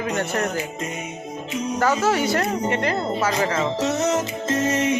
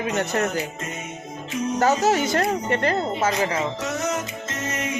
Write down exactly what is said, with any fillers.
ছেড়ে দে, দাও তো ইসে কেটে, পারবে না।